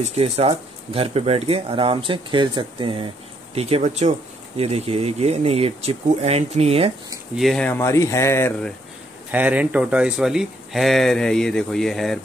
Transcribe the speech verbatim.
इसके साथ घर पे बैठ के आराम से खेल सकते हैं। ठीक है बच्चों, ये देखिए ये नहीं ये चिपकू एंट नहीं है, ये है हमारी हैर, हैर एंड टोर्टोइस वाली हैर है। ये देखो ये हैर